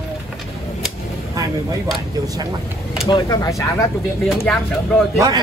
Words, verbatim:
hai mươi mấy vạn chiều sáng mặt. Mời các bạn sáng ra chủ tiệm đi ông giam sớm rồi.